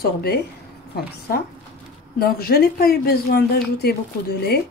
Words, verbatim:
Sorbet comme ça. Donc je n'ai pas eu besoin d'ajouter beaucoup de lait.